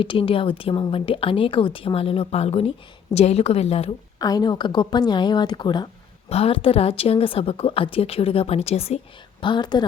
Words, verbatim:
Quit India ఉద్యమం వంటి అనేక ఉద్యమాలలో పాల్గొని జైలుకు వెళ్లారు. ఆయన ఒక గొప్ప న్యాయవాది కూడా. భారత రాజ్యాంగ సభకు అధ్యక్షుడిగా పనిచేసి భారత